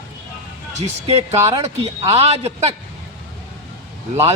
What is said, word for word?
जिसके कारण कि आज तक लाल